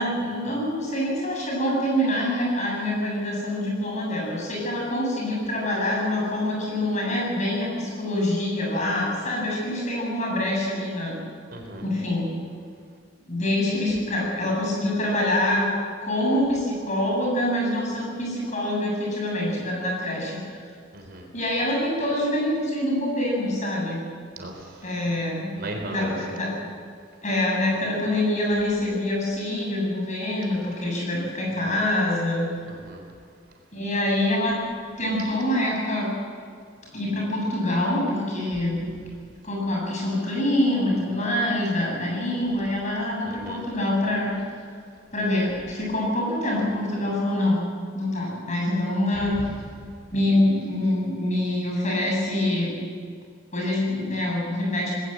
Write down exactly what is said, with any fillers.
Não sei nem se ela chegou a terminar a re a revalidação do diploma dela. Eu sei que ela conseguiu trabalhar de uma forma que não é bem a psicologia lá, sabe, acho que eles têm alguma brecha ali na enfim, deles que eles tra ela conseguiu trabalhar como psicóloga, mas não sendo psicóloga efetivamente da da creche. E aí ela tem todos os benefícios do governo, sabe. Eh, May mga na na é, na época da pandemia ela recebia auxílio do governo, porque eles tiveram que ficar em casa. E aí ela tentou uma época ir pra Portugal, porque ficou com a questão do clima e tudo mais, da da língua, e ela foi pra Portugal pra pra ver. Ficou um pouco tempo em Portugal, falou: "Não, não tá, a Irlanda me me me oferece coisas, né, oportunidades